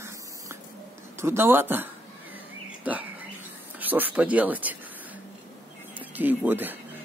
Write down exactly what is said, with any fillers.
Трудновато. Да. Что ж поделать. Такие годы.